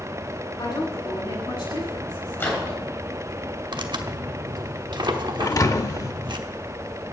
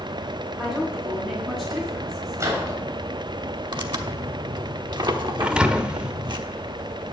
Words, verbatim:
I don't think it will make much difference.